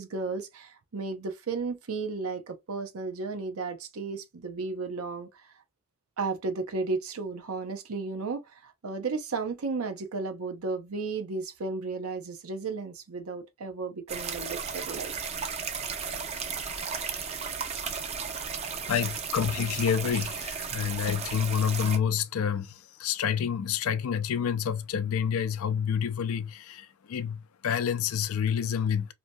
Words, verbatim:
girls make the film feel like a personal journey that stays with the viewer long after the credits roll. Honestly, you know, uh, there is something magical about the way this film realizes resilience without ever becoming a bit heavy. I completely agree, and I think one of the most um, striking striking achievements of Chak De India is how beautifully it balances realism with